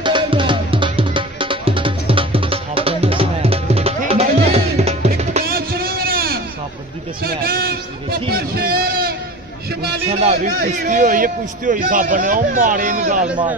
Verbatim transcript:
कुश्ती होई कुश्ती होई साबन ने मारे गाल मार